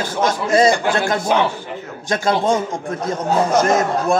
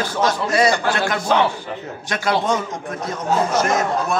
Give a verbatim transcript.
Jacques Albon, Jacques Albon, on peut dire manger, boire.